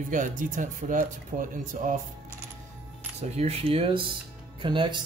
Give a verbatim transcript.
We've got a detent for that to pull it into off. So here she is, connects